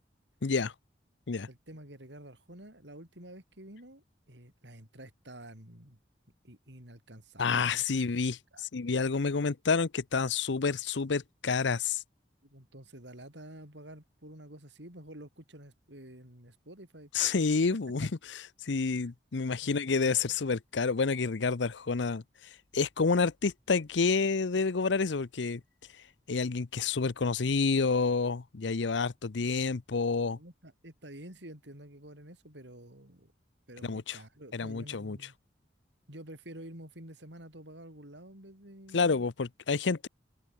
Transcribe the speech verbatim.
Ya, ya. El tema que Ricardo Arjona, la última vez que vino, eh, las entradas estaban i- inalcanzables, Ah, sí muy vi. caras. Sí vi algo me comentaron que estaban súper, súper caras. Entonces da lata pagar por una cosa así, mejor lo escucho en, es- en Spotify. Sí, pu, sí, me imagino que debe ser súper caro. Bueno, que Ricardo Arjona es como un artista que debe cobrar eso, porque es alguien que es súper conocido, ya lleva harto tiempo. No, Está, está bien, sí, yo entiendo que cobren eso, pero, pero Era muy mucho, caro. era Yo mucho, no, mucho. yo prefiero irme un fin de semana todo pagado a algún lado en vez de. Claro, pues porque hay gente